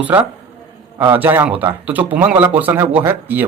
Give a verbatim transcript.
दूसरा जायांग होता है। तो जो पुमंग वाला पोर्शन है वो है ये